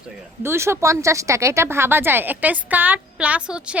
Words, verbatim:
দুইশো পঞ্চাশ টাকা। এটা ভাবা যায় একটা স্কার্ট প্লাস হচ্ছে